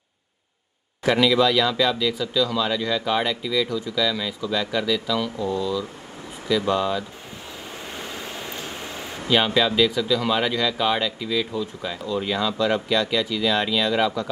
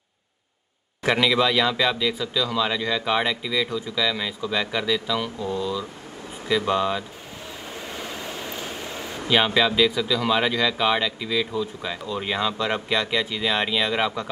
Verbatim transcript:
करने के बाद यहाँ पे आप देख सकते हो हमारा जो है कार्ड एक्टिवेट हो चुका है। मैं इसको बैक कर देता हूँ और उसके बाद यहाँ पे आप देख सकते हो हमारा जो है कार्ड एक्टिवेट हो चुका है। और यहाँ पर अब क्या क्या चीज़ें आ रही हैं, अगर आपका